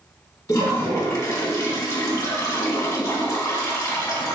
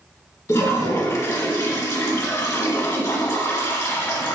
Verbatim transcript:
(no speech)